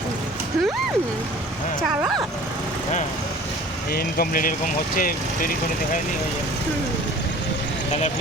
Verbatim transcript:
চালা হ্যাঁ ইনকমপ্লিট এরকম হচ্ছে তৈরি করে দেখাই দিই হয়ে যাবে তাহলে